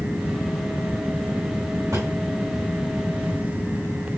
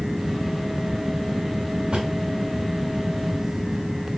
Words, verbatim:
(no speech)